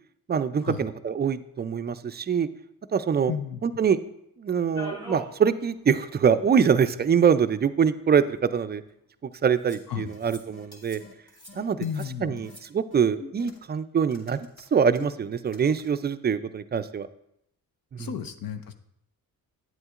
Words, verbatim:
ま、あの、文化圏のはい。方が多いと思いますし、あとはその、うん。ほんとに、あの、ま、それっきりっていうことが多いじゃないすか。インバウンドで旅行に来られてる方なので、帰国されたりっていうのがあると思うので、なのでうん。確かにすごくいい環境になりつつはありますよね、その練習をするということに関しては。うん。そうですね、たし